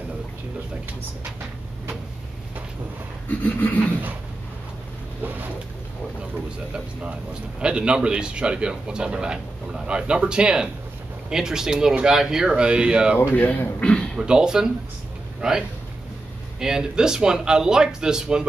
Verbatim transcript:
Another change. Thank you. What, what, what number was that? That was nine, wasn't it? I had to number these to try to get them. What's number nine? Number nine. All right, number ten. Interesting little guy here, a uh, oh, yeah. Godolphin, right? And this one, I like this one.